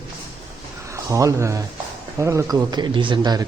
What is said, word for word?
Hall ஓரளவுக்கு okay, டீசெண்டாக இருக்குது.